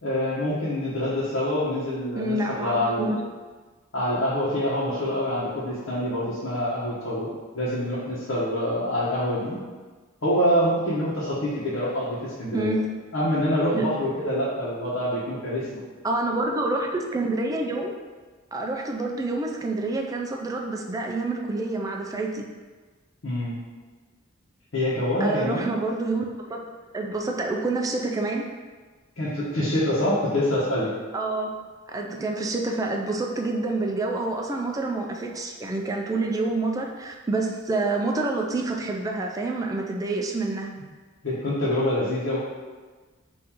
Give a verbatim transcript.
آآ ممكن نتغدى سوا وننزل لأ نسهر على معقولة! على القهوة، في قهوة مشهورة أوي عند كوبري ستانلي برضه اسمها قهوة فاروق، لازم نروح نسهر على القهوة دي. هو ممكن يوم تخطيفي كده أروح أقضيه في إسكندرية، إمم. أمّا إن أنا أروح بحر وكده لأ، الوضع بيكون كارثي. آه أنا برضه رُحت إسكندرية يوم آآ رُحت برضه يوم إسكندرية كان صد رد، بس ده أيام الكلية مع دفعتي. إمم. هي جوّها آآ رُحنا جميل؟ برضه يوم اتبسطت اتبسطت وكنا في شتا كمان. كان في في الشتا صح؟ كنت لسه هاسألِك. آه، ات كان في الشتا فاتبسطت جدًا بالجو، هو أصلًا المطرة ما وقفتش، يعني كان طول اليوم مطر، بس مطرة لطيفة تحبها فاهم؟ ما تتضايقش منها. بتكون تجربة لذيذة و